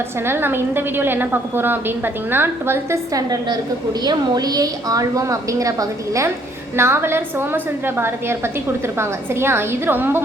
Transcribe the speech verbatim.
Channel நம்ம இந்த வீடியோவில் என்ன பார்க்க போகிறோம் அப்படின்னு பார்த்தீங்கன்னா டுவெல்த் ஸ்டாண்டர்டில் இருக்கக்கூடிய மொழியை ஆழ்வோம் அப்படிங்கிற பகுதியில் நாவலர் சோமசுந்தர பாரதியார் பற்றி கொடுத்துருப்பாங்க. சரியா, இது ரொம்ப